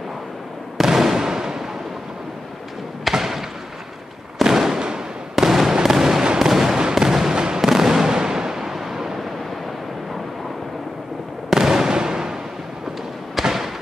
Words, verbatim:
(no speech)